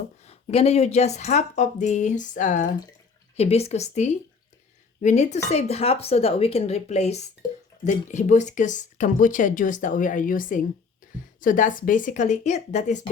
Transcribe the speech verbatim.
we're gonna use just half of this uh, hibiscus tea. We need to save the half so that we can replace the hibiscus kombucha juice that we are using. So that's basically it. That is